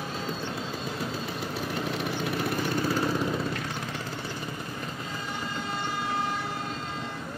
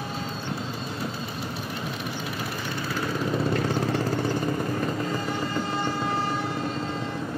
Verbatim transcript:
(no speech)